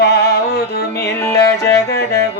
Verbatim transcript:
ಪಾವುದು ಮಿಲ್ಲ ಜಗದ